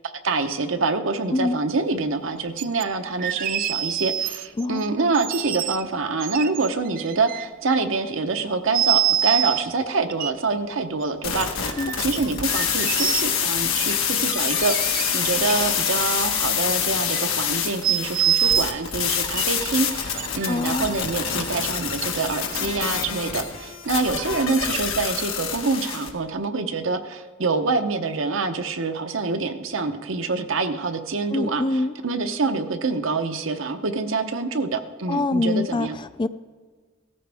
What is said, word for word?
大一些，对吧？如果说你在房间里边的话，就尽量让他们声音小一些。嗯，那这是一个方法啊。那如果说你觉得家里边有的时候干燥干扰实在太多了，噪音太多了，对吧？那其实你不妨可以出去啊，你去出去找一个你觉得比较好的这样的一个环境，可以是图书馆，可以是咖啡厅，嗯，然后呢，你也可以带上你的这个耳机呀之类的。那有些人呢，其实在这个公共场合，他们会觉得有外面的人啊，就是好像有点像可以说是打引号的监督啊，嗯嗯。他们的效率会更高一些，反而会更加专注的。嗯，哦，你觉得明白。怎么样？